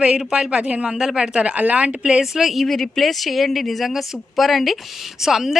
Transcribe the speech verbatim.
వెయ్యి రూపాయలు పదిహేను వందలు పెడతారు. అలాంటి ప్లేస్లో ఇవి రిప్లేస్ చేయండి, నిజంగా సూపర్ అండి. సో అందరు